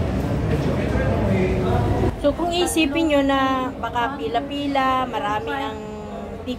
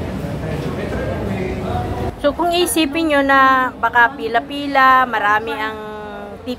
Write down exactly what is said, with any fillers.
So kung isipin nyo na baka pila-pila, marami ang